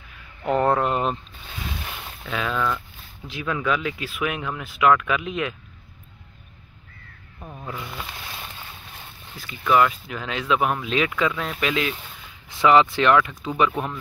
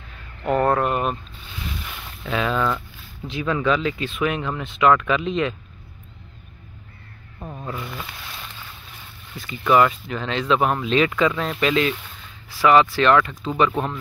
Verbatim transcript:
और जीवन गार्लिक की सोइंग हमने स्टार्ट कर ली है और इसकी काश्त जो है ना इस दफ़ा हम लेट कर रहे हैं। पहले सात से आठ अक्टूबर को हम